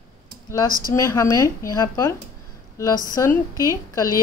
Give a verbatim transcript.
last में हमें यहाँ पर लहसुन की कलियाँ